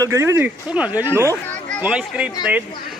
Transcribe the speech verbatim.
Ganyan eh. Oo nga, ganyan. No? Mga scripted.